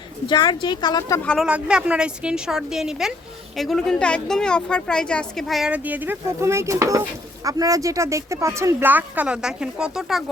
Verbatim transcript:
যার যেই কালারটা ভালো লাগবে আপনারা স্ক্রিনশট দিয়ে নেবেন। এগুলো কিন্তু একদমই অফার প্রাইজে আজকে ভাইয়ারা দিয়ে দিবে। প্রথমেই কিন্তু আপনারা যেটা দেখতে পাচ্ছেন ব্ল্যাক কালার, দেখেন কতটা